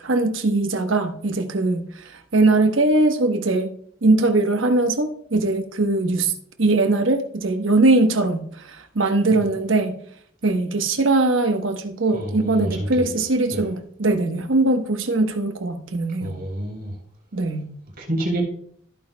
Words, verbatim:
한 기자가 이제 그 애나를 계속 이제 인터뷰를 하면서 이제 그 뉴스, 이 애나를 이제 연예인처럼 만들었는데, 네, 이게 실화여가지고 이번에 어, 넷플릭스 신기하네. 시리즈로, 네. 네네네, 한번 보시면 좋을 것 같기는 해요. 어, 네. 퀸즈게